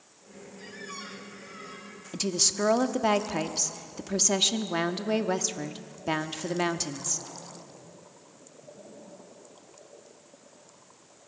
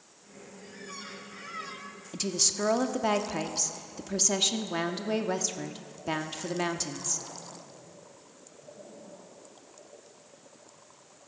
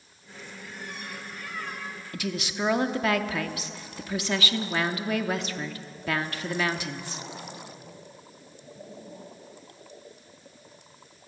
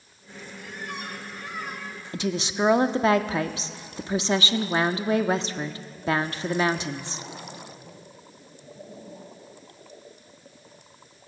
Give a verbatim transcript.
And to the skirl of the bagpipes, the procession wound away westward, bound for the mountains.